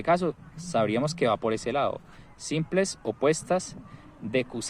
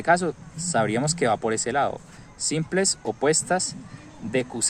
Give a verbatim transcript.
En este caso sabríamos que va por ese lado. Simples opuestas de Q